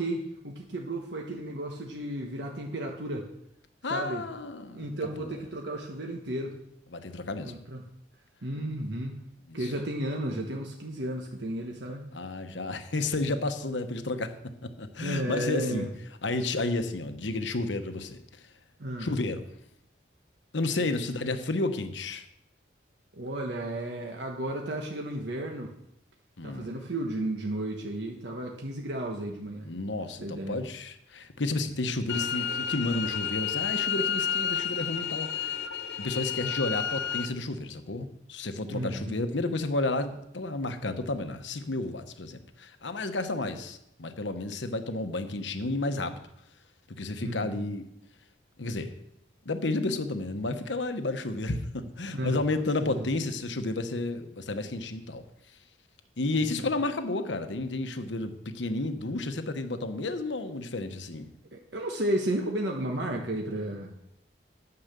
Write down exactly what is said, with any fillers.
O que quebrou foi aquele negócio de virar temperatura, sabe? Ah, então tá. Vou ter que trocar o chuveiro inteiro. Vai ter que trocar mesmo. Uhum. Porque já tem anos, já tem uns quinze anos que tem ele, sabe? Ah, já. Isso aí já passou da época de trocar. É, Mas é assim, aí, aí assim, ó, dica de chuveiro pra você. Hum. Chuveiro. Eu não sei, na cidade é frio ou quente? Olha, é, agora tá chegando o inverno, tá hum. fazendo frio de, de noite aí, tava quinze graus aí de manhã. Nossa, então ideia. Pode... Porque tipo assim, tem chuveiro que, que manda no chuveiro, assim, ah, chuveiro aqui não esquenta, chuveiro é ruim e tal. O pessoal esquece de olhar a potência do chuveiro, sacou? Se você for trocar hum. chuveiro, a primeira coisa que você vai olhar lá, tá lá marcado, o tamanho lá, cinco mil watts, por exemplo. Ah, mas gasta mais. Mas pelo menos você vai tomar um banho quentinho e mais rápido. Do que você ficar hum. ali... Quer dizer, depende da pessoa também, não vai ficar lá debaixo do chuveiro. Hum. Mas aumentando a potência, seu chuveiro vai, ser, vai sair mais quentinho e tal. E aí você escolhe uma marca boa, cara. Tem, tem chuveiro pequenininho, ducha, você pretende botar o mesmo ou um diferente assim? Eu não sei, você recomenda alguma marca aí pra...